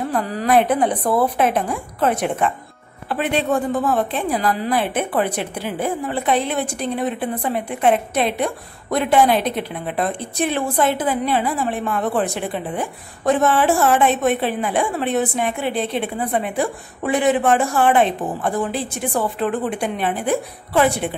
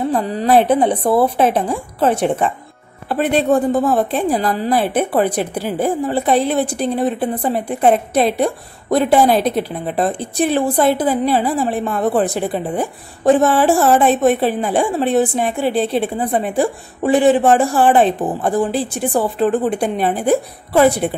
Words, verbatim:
നന്നായിട്ട് നല്ല സോഫ്റ്റായിട്ട് അങ്ങ് കുഴച്ചെടുക്കാം. അപ്പോൾ ഇതേ ഗോതമ്പ് മാവൊക്കെ ഞാൻ നന്നായിട്ട് കുഴച്ചെടുത്തിട്ടുണ്ട്. നമ്മൾ കയ്യിൽ വെച്ചിട്ട് ഇങ്ങനെ ഉരുട്ടുന്ന സമയത്ത് കറക്റ്റായിട്ട് ഉരുട്ടാനായിട്ട് കിട്ടണം കേട്ടോ. ഇച്ചിരി ലൂസായിട്ട് തന്നെയാണ് നമ്മൾ ഈ മാവ് കുഴച്ചെടുക്കേണ്ടത്. ഒരുപാട് ഹാർഡായി പോയി കഴിഞ്ഞാൽ നമ്മൾ ഈ ഒരു സ്നാക്ക് റെഡിയാക്കി എടുക്കുന്ന സമയത്ത് ഉള്ളിൽ ഒരുപാട് ഹാർഡായി പോകും. അതുകൊണ്ട് ഇച്ചിരി സോഫ്റ്റോട് കൂടി തന്നെയാണ് ഇത് കുഴച്ചെടുക്കുന്നത്.